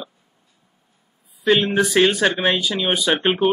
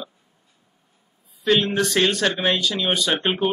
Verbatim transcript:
fill in the sales organization, your circle code.